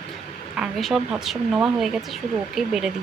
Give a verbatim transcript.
আগে সব ভাত সব নেওয়া হয়ে গেছে, শুধু ওকেই বেড়ে দিই।